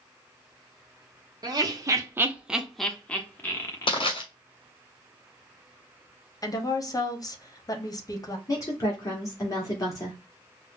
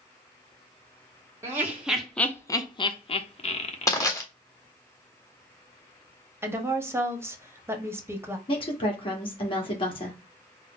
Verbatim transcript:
And of ourselves, let me speak last. Mix with breadcrumbs and melted butter.